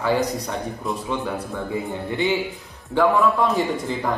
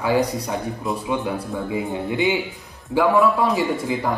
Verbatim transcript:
kayak si Saji Crossroad dan sebagainya. Jadi nggak monoton gitu cerita.